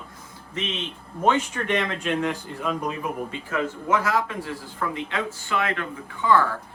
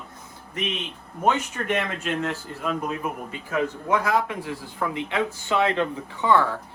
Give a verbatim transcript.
The moisture damage in this is unbelievable because what happens is, is from the outside of the car,